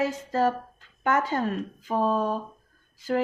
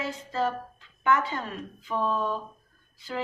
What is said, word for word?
Press the button for three